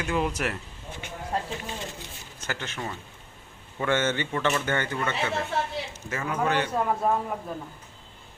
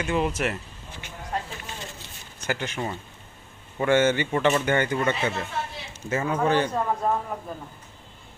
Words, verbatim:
দিব বলছে সাতটার সময় পরে রিপোর্ট আবার দেখা হইতে ডাক্তারে দেখানোর পরে আমার যাওয়া লাগবে না।